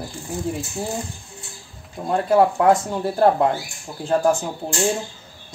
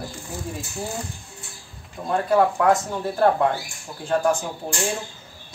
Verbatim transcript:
aqui bem direitinho. Tomara que ela passe e não dê trabalho, porque já está sem o poleiro.